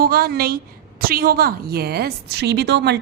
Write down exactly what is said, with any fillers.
होगा, नहीं थ्री होगा, यस थ्री भी तो मल्टी